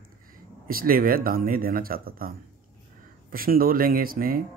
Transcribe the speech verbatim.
इसलिए वह दान नहीं देना चाहता था। प्रश्न दो लेंगे इसमें,